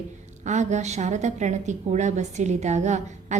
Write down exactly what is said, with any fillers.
ಆಗ ಶಾರದಾ ಪ್ರಣತಿ ಕೂಡ ಬಸ್ ಇಳಿದಾಗ